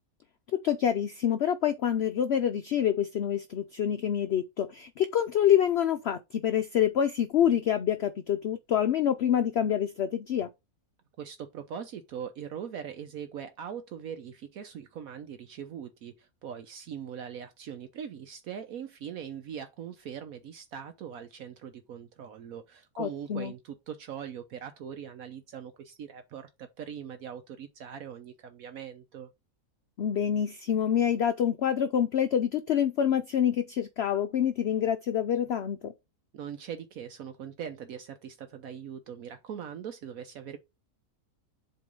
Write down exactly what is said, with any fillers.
Tutto chiarissimo, però poi quando il rover riceve queste nuove istruzioni che mi hai detto, che controlli vengono fatti per essere poi sicuri che abbia capito tutto, almeno prima di cambiare strategia? A questo proposito, il rover esegue autoverifiche sui comandi ricevuti, poi simula le azioni previste e infine invia conferme di stato al centro di controllo. Comunque, Ottimo. in tutto ciò, gli operatori analizzano questi report prima di autorizzare ogni cambiamento. Benissimo, mi hai dato un quadro completo di tutte le informazioni che cercavo, quindi ti ringrazio davvero tanto. Non c'è di che, sono contenta di esserti stata d'aiuto. Mi raccomando, se dovessi aver